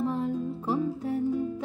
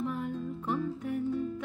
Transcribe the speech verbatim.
mal contenta.